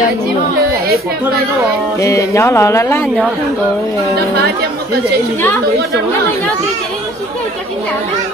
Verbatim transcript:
Kì nhỏ lò là lá nhỏ hơn rồi.